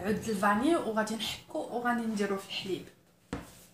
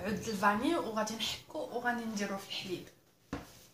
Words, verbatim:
عود الفاني وغادي نحكو وغادي نديرو في الحليب.